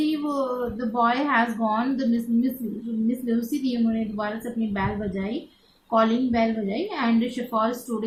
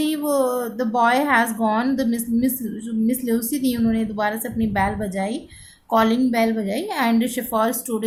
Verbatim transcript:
वो the boy has gone, the miss miss miss Lucy थी, उन्होंने दोबारा से अपनी बैल बजाई, कॉलिंग बेल बजाई, एंड शेफॉल स्टूड